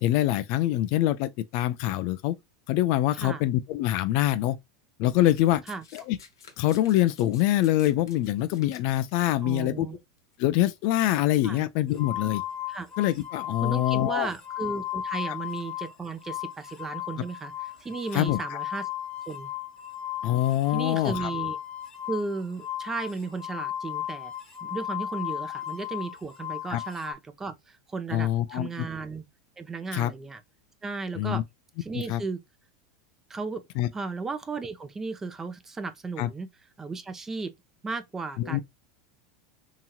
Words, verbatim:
เห็นหลาย ๆ ครั้ง อย่างเช่น เรา ร ติดตามข่าว หรือเขา เขาด้วยความว่า คเข่าะ เป็นผู้มหาอำนาจเนาะ เราก็เลยคิดว่า ค่ะ เฮ้ย เขาต้องเรียนสูงแน่เลย เพราะมี อย่างน้อยก็มี อะ NASA อ๋มีอะไรพวกนี้ อ หรือ Tesla อะไรอคย่า่งเงี้ะ ย เต็มไปหมดเลย ค่ะ ก็เลยคิดว่า อ๋อ คุณต้องคิดว่า คือคนไทยอะมันมี เจ็ด ประมาณ เจ็ดสิบแปดสิบ ล้านคน คใรชับ ไหมคะ ที่นี่มี ครับผม ครสามรัอยบ ห้าสิบ คน อ๋อ ที่นี่คือมครับ ี คือ ใช่ มันมีคนฉลาดจริง แต่ด้วยความที่คนเยอะอะค่ะ มันก็จะมีถัวกันไป ก็ครับ ฉลาด แล้วก็คนอ๋อ ระดับทำงาน เป็นพนักงาคน รับ ไรเงี้ย ใช่ แอลื้วก็ม ที่นี่คครับ ือ เขา ครับ เอ่อ เราว่าข้อดีของที่นี่ คือเขา ส สนับสนุน ครับ เอ่อ วิชาชีพมากกว่าอือฮกึ าร